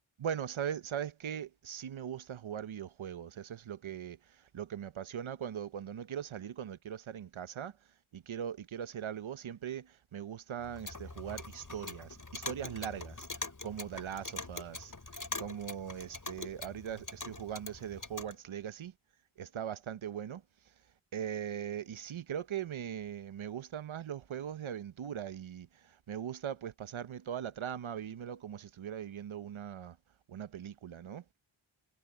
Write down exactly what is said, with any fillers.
Bueno, sabes, sabes que sí me gusta jugar videojuegos. Eso es lo que, lo que me apasiona cuando, cuando no quiero salir, cuando quiero estar en casa y quiero, y quiero hacer algo. Siempre me gustan este, jugar historias, historias largas, como The Last of Us, como este, ahorita estoy jugando ese de Hogwarts Legacy. Está bastante bueno. Eh, y sí, creo que me, me gustan más los juegos de aventura y me gusta pues pasarme toda la trama, vivírmelo como si estuviera viviendo una, una película, ¿no?